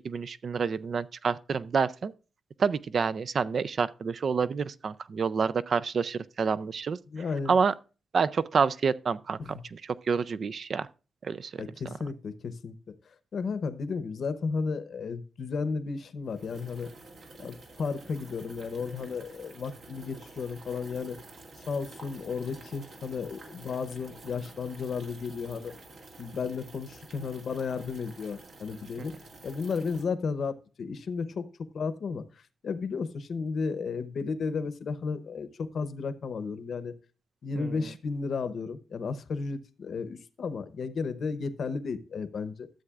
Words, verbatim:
iki bin üç bin lira cebimden çıkartırım dersen e, tabii ki de yani senle iş arkadaşı olabiliriz kankam. Yollarda karşılaşırız, selamlaşırız. Yani Ama ben çok tavsiye etmem kankam çünkü çok yorucu bir iş ya. Öyle ya söyleyeyim sana. kesinlikle kesinlikle. Ya kanka dediğim gibi zaten hani e, düzenli bir işim var. Yani hani ya parka gidiyorum yani orada hani e, vaktimi geçiriyorum falan yani sağ olsun oradaki hani bazı yaşlı amcalar da geliyor hani benle konuşurken hani bana yardım ediyor hani Hı hı. birebir. Ya bunlar beni zaten rahatlatıyor. İşimde çok çok rahatım ama ya biliyorsun şimdi e, belediyede mesela hani e, çok az bir rakam alıyorum. Yani yirmi Hmm. beş bin lira alıyorum. Yani asgari ücretin e, üstü ama ya gene de yeterli değil e, bence.